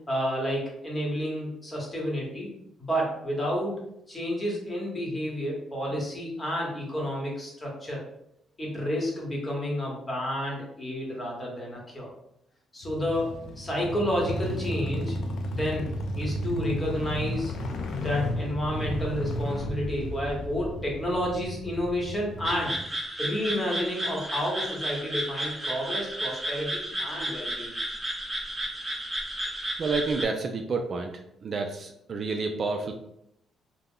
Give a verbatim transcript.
uh, like enabling sustainability, but without changes in behavior, policy, and economic structure, it risks becoming a band aid rather than a cure. So, the psychological change then is to recognize that environmental responsibility require both technologies, innovation, and reimagining of how society define progress, prosperity, and well being. Well, I think that's a deeper point. That's really a powerful